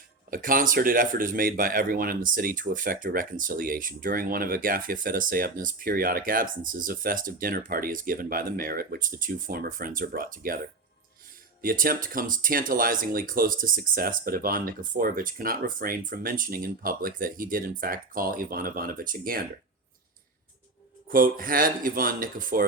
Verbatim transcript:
A concerted effort is made by everyone in the city to effect a reconciliation. During one of Agafia Fedoseyevna's periodic absences, a festive dinner party is given by the mayor at which the two former friends are brought together. The attempt comes tantalizingly close to success, but Ivan Nikiforovich cannot refrain from mentioning in public that he did in fact call Ivan Ivanovich a gander. Quote, had Ivan Nikiforovich